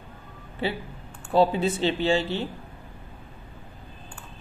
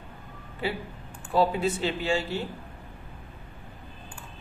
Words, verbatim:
Okay, copy this A P I key